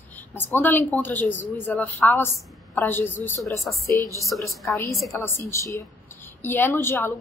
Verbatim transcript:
Mas quando ela encontra Jesus, ela fala para Jesus sobre essa sede, sobre essa carência que ela sentia. E é no diálogo